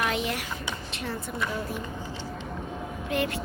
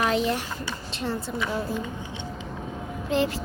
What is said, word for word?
Ay, çantamı da alayım. Buraya bir